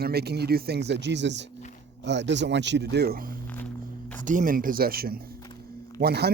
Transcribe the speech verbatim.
They're making you do things that Jesus uh, doesn't want you to do. It's demon possession. one hundred